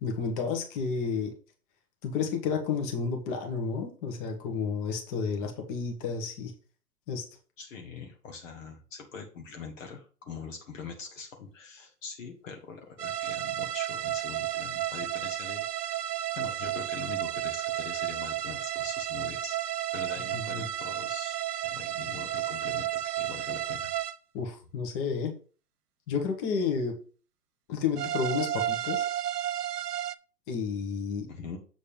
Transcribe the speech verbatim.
Me comentabas que tú crees que queda como en segundo plano, ¿no? O sea, como esto de las papitas y esto. Sí, o sea, se puede complementar como los complementos que son. Sí, pero la verdad queda mucho en segundo plano. A diferencia de, bueno, yo creo que lo único que rescataría sería McDonald's con sus nuggets. Pero de ahí en fuera Ujú. todos, ya no hay ningún otro complemento que valga la pena. Uf, no sé, ¿eh? Yo creo que últimamente probé unas papitas y Ujú.